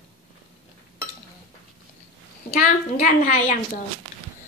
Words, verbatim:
你看，你看它的样子哦。